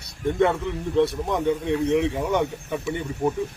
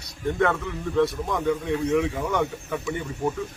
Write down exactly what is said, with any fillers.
எந்த இடத்துல நின்று பேசணுமோ அந்த இடத்துல ஏழு காலம் கட் பண்ணி அப்படி போட்டு